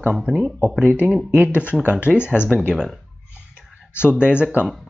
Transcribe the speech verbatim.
company operating in eight different countries has been given. So there is a com